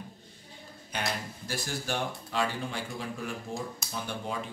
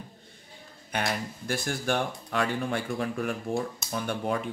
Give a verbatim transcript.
And this is the Arduino microcontroller board. On the board you